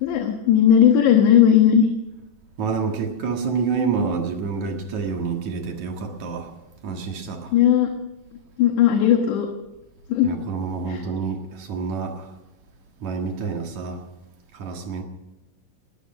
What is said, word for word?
だよ、みんなリブラになればいいのに。まあでも結果、あさみが今は自分が生きたいように生きれててよかったわ。安心した。いや、あ、ありがとう。いや、このまま本当にそんな前みたいなさ、ハラスメント